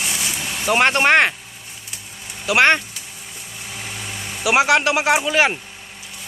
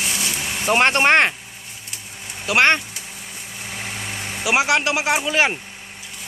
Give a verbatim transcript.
ตรงมาตรงมาตรงมาตรงมาก่อนตรงมาก่อนคุณเลื่อน